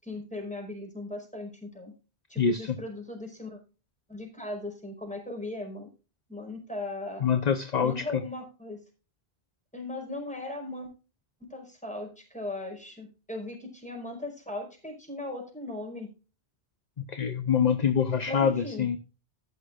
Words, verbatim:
que impermeabilizam bastante, então. Tipo, esses Isso. produtos desse de casa, assim, como é que eu vi? É uma manta, Manta manta asfáltica. alguma coisa. Mas não era manta asfáltica, eu acho. Eu vi que tinha manta asfáltica e tinha outro nome. Ok. Uma manta Mas emborrachada, enfim, assim.